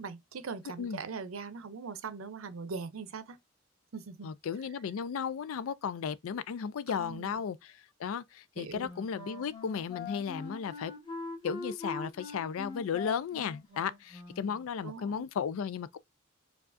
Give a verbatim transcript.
Mày, chỉ cần Ừm, chậm ừm. trễ là rau nó hổng có màu xanh nữa mà thành màu vàng hay sao ta? Ờ, kiểu như, nó bị nâu nâu á, nó hông có còn đẹp nữa mà ăn hổng có Ờ. giòn đâu. Đó, thì cái đó Hiểu. cũng là bí quyết của mẹ mình hay làm á, là phải, kiểu như, xào là phải xào rau với lửa lớn nha. Đó, thì cái món đó là một cái món Ồ! phụ thôi nhưng mà cũng